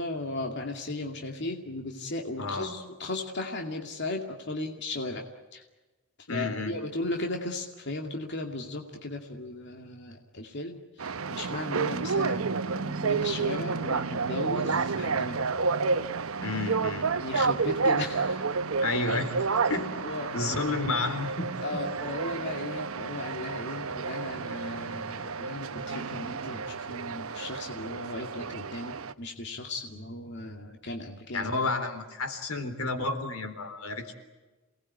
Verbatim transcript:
بقى نفسية ومش عارف إيه، وبتسا والتخصص آه. التخصص بتاعها إن هي بتساعد أطفال الشوارع. إمم، فهي إمم. بتقول له كده قص فهي بتقول له كده بالضبط كده في ال الفيلم، اشمعنى هو Who are you? بيساعد Say أطفال you being from الشوارع Russia or يتجوّز Latin America or Asia. إمم، Your إمم. first يخرب stop in بيت كده. America would have been أيوه، أيوه. in life. الظلم معاهم. آه، فهو بقى إيه، هو قال لها إيه، أنا أنا كنت فاكرة إن أنتِ هتشوفيني بالشخص اللي هو واقف لِك قدّامي، مش بالشخص اللي هو كان قبل كده. يعني هو بعد أمّا اتحسّن وكده برضه هي ما غيّرتش